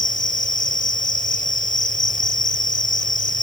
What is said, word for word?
(no speech)